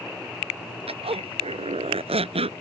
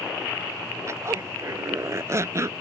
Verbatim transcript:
(no speech)